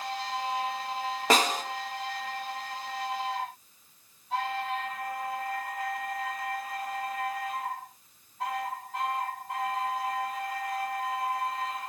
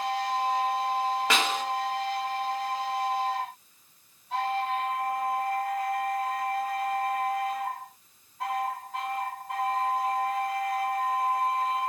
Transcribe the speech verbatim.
(no speech)